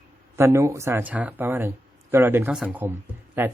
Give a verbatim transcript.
ตนุสาชะแปลว่าอะไรตัวเราเดินเข้าสังคมแต่